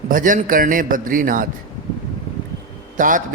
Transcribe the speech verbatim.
भजन करने बद्रीनाथ। तात